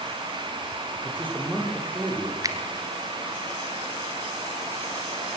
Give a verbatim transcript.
Het is een massa voor je.